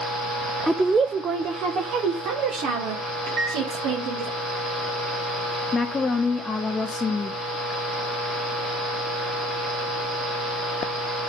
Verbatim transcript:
I believe we're going to have a heavy thunder shower, she explained to me. Macaroni a la Rossini.